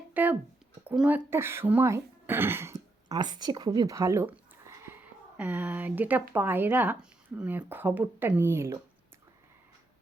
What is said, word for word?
একটা কোনো একটা সময় আসছে খুবই ভালো, যেটা পায়রা খবরটা নিয়ে এলো।